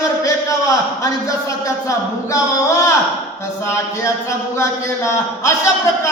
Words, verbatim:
फेकावा आणि जसा त्याचा भुगा व्हावा तसा आखेयाचा भुगा केला. अशा प्रकारे